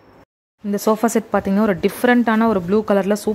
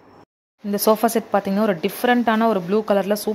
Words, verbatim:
இந்த sofa set பார்த்தீங்கன்னா ஒரு டிஃப்ரெண்ட்டான ஒரு ப்ளூ கலரில் சூப்பர்